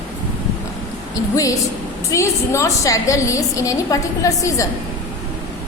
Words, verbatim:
in which trees do not shed their leaves in any particular season.